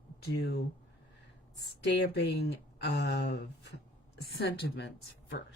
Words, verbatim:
do stamping of sentiments first.